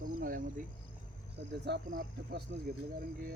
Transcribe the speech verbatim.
उन्हाळ्यामध्ये सध्याचं आपण आपल्यापासूनच घेतलं, कारण की